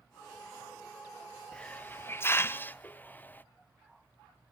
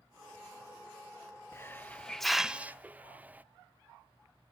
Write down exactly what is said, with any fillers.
(no speech)